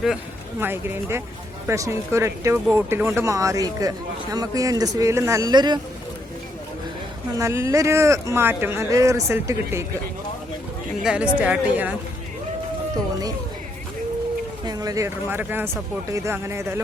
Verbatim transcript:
ഒരു മൈഗ്രെയിൻ്റെ പ്രശ്നം എനിക്ക് ഒരൊറ്റ ബോട്ടിലുകൊണ്ട് മാറിയേക്ക്. നമുക്ക് ഈ ഇൻഡസ്ട്രിയിൽ നല്ലൊരു നല്ലൊരു മാറ്റം, നല്ലൊരു റിസൾട്ട് കിട്ടിയേക്ക്. എന്തായാലും സ്റ്റാർട്ട് ചെയ്യണം തോന്നി. ഞങ്ങൾ ലീഡർമാരൊക്കെ സപ്പോർട്ട് ചെയ്ത് അങ്ങനെ ഏതായാലും